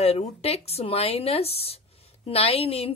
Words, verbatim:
root x minus nine